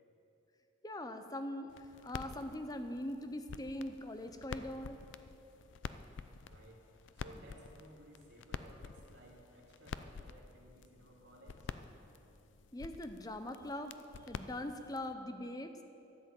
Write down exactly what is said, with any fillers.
Yeah, some uh, some things are meant to be stay in college corridor. Right. So let's go to the safer topics like extracurricular activities in our college. Yes, the drama club, the dance club, debates.